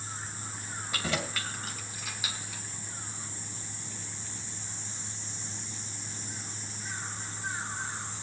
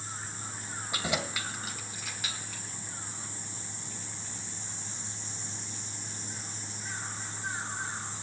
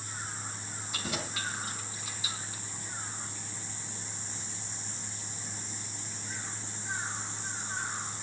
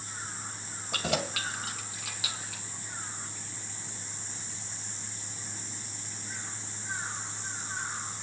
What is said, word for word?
(no speech)